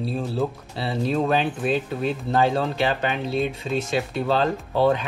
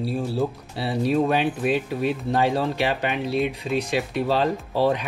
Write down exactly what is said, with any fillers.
New look, uh, new vent weight with nylon cap and lead free safety valve, और